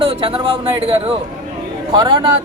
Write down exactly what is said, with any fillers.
చంద్రబాబు నాయుడు గారు కరోనా